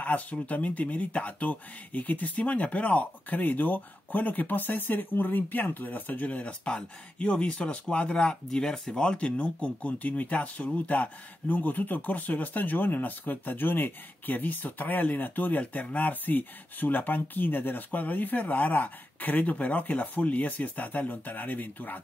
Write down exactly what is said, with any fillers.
assolutamente meritato e che testimonia però, credo, quello che possa essere un rimpianto della stagione della Spal. Io ho visto la squadra diverse volte, non con continuità assoluta lungo tutto il corso della stagione, una stagione che ha visto tre allenatori alternarsi sulla panchina della squadra di Ferrara. Credo però che la follia sia stata allontanare Venturato.